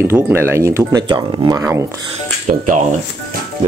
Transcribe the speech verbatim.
Viên thuốc này là viên thuốc nó tròn màu hồng, tròn tròn á.